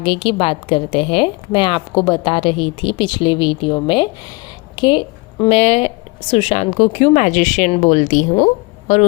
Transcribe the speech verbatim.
आगे की बात करते हैं। मैं आपको बता रही थी पिछले वीडियो में कि मैं सुशांत को क्यों मैजिशियन बोलती हूँ और